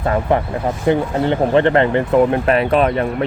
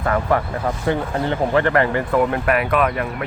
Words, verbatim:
สามฝั่งนะครับซึ่งอันนี้ผมก็จะแบ่งเป็นโซนเป็นแปลงก็ยังไม่